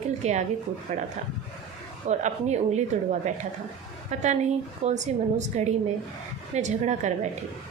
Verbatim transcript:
Cycle के आगे कूद पड़ा था और अपनी उंगली तुड़वा बैठा था। पता नहीं कौन सी मनहूस घड़ी में मैं झगड़ा कर बैठी।